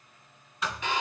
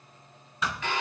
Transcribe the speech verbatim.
(no speech)